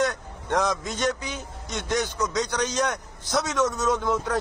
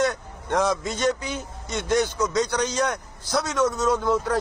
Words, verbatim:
BJP इस देश को बेच रही है। सभी लोग विरोध में उतरे।